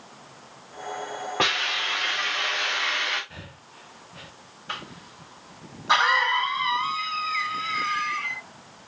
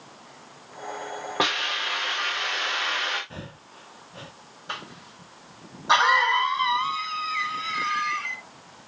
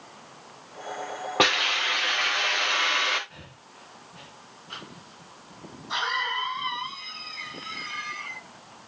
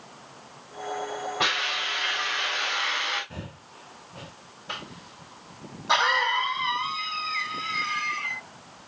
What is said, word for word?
(no speech)